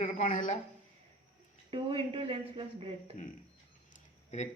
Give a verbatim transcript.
कौन है two into length plus breadth.